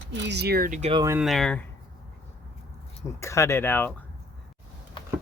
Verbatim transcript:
easier to go in there and cut it out.